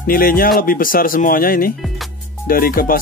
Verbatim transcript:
nilainya lebih besar semuanya ini dari kepas